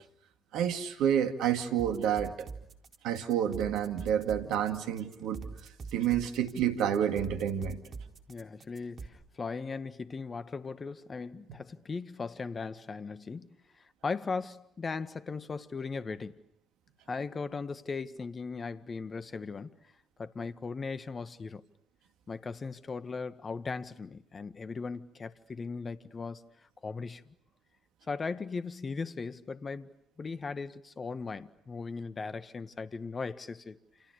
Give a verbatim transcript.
I swear, I swore that, I swore then and there that dancing would remain strictly private entertainment. Yeah, actually, flying and hitting water bottles, I mean, that's a peak first time dance energy. My first dance attempts was during a wedding. I got on the stage thinking I'd be impress everyone, but my coordination was zero. My cousin's toddler outdanced me, and everyone kept feeling like it was comedy show. So I tried to keep a serious face, but my body had its own mind, moving in a directions I didn't know existed.